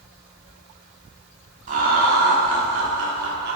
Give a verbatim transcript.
(no speech)